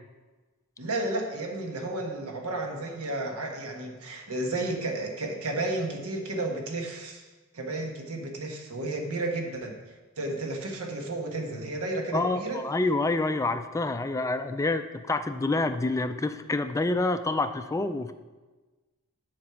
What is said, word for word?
لا لا لا يا ابني، اللي هو ال- عبارة عن زي ع- يعني زي ك- ك- كباين كتير كده وبتلف. كباين كتير بتلف وهي كبيرة جدا، ت- تلففك لفوق وتنزل، هي دايرة كده اه كبيرة. ايوه ايوه ايوه عرفتها، ايوه اللي هي بتاعت الدولاب دي اللي هي بتلف كده بدايره تطلعك لفوق.